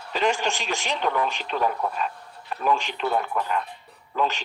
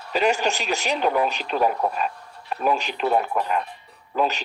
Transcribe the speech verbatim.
Pero esto sigue siendo longitud al cuadrado, longitud al cuadrado, longitud.